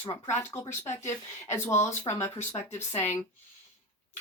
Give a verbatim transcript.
from a practical perspective, as well as from a perspective saying,